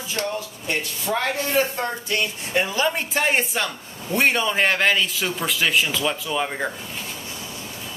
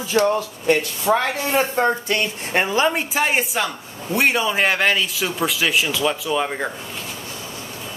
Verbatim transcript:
Joe's. It's Friday the thirteenth, and let me tell you something. We don't have any superstitions whatsoever here.